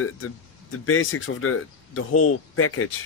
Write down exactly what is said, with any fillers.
the, the, the basics of the, the whole package.